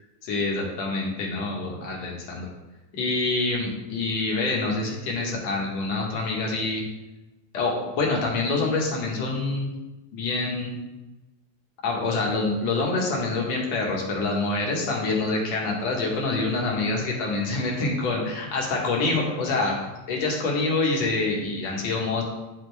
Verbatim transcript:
Sí, exactamente, ¿no? Alexandro. Y, y ve, no sé si tienes alguna otra amiga así. O, bueno, también los hombres también son bien. Ah, o sea, los, los hombres también son bien perros, pero las mujeres también no se quedan atrás. Yo he conocido unas amigas que también se meten con, hasta con hijo, o sea, ellas con hijo y, se, y han sido